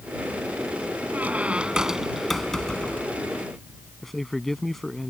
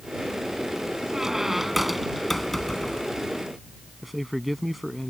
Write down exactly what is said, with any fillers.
If they forgive me for any